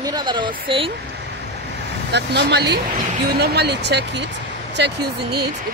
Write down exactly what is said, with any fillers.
Mirror that I was saying, that normally you normally check it, check using it.